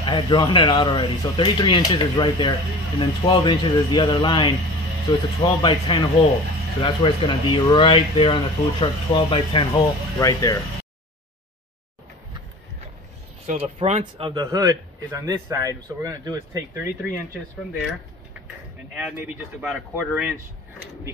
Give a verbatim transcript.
I had drawn it out already. So thirty-three inches is right there, and then twelve inches is the other line. So it's a twelve by ten hole. So that's where it's gonna be, right there on the food truck, twelve by ten hole, right there. So the front of the hood is on this side. So what we're gonna do is take thirty-three inches from there and add maybe just about a quarter inch